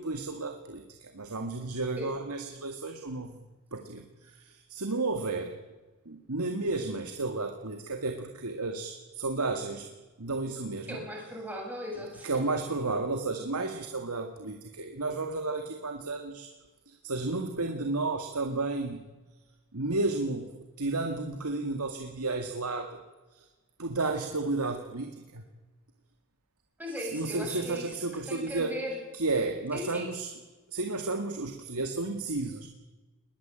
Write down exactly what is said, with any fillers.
pela instabilidade política. Nós vamos eleger agora, nestas eleições, um novo partido. Se não houver na mesma instabilidade política, até porque as sondagens dão isso mesmo. Que é o mais provável, exato. Que é o mais provável, ou seja, mais instabilidade política. E nós vamos andar aqui quantos anos? Ou seja, não depende de nós também, mesmo tirando um bocadinho dos nossos ideais de lado, por dar estabilidade política. Pois é, não sei se estás a perceber o que eu estou a dizer. Que é, nós estamos, sim, nós estamos, os portugueses são indecisos.